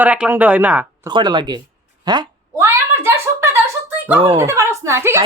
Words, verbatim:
তোর এক লাখ দেয় না তো কয়টা লাগে হ্যাঁ ওই আমার যা শক্তি দাও সব তুই কখন দিতে পারছ না ঠিক আছে